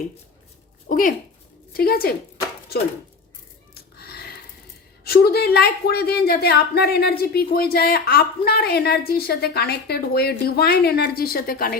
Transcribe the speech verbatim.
ওকে, ঠিক আছে, চলো শুরুতে লাইক করে দিন যাতে আপনার এনার্জি পিক হয়ে যায়, আপনার এনার্জির সাথে কানেক্টেড হয়ে ডিভাইন এনার্জির সাথে কানেক্ট